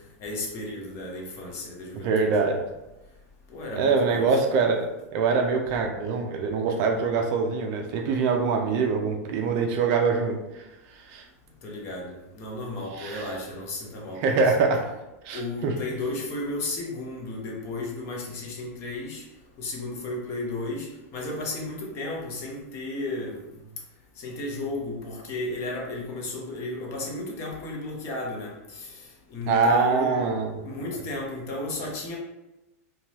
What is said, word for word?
É esse período da, da infância, da juventude. Verdade. Pô, era É, o muito negócio que eu massa. era, eu era meio cagão, cara, eu não gostava de jogar sozinho, né? Sempre vinha algum amigo, algum primo, daí a gente jogava junto. Tô ligado. Não, normal, pô, relaxa, não se sinta mal por isso. O Play dois foi o meu segundo, depois do Master System três, o segundo foi o Play dois, mas eu passei muito tempo sem ter, sem ter jogo, porque ele, era, ele começou, ele- eu passei muito tempo com ele bloqueado, né? Então, Ah, muito tempo, então eu só tinha